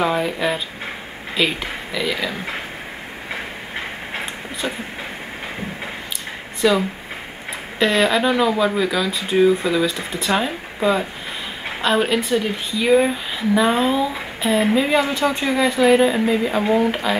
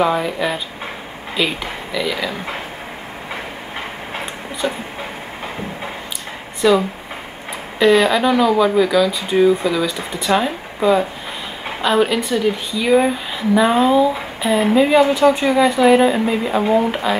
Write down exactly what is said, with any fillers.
fly at eight A M It's okay. So, uh, I don't know what we're going to do for the rest of the time, but I will insert it here now, and maybe I will talk to you guys later, and maybe I won't. I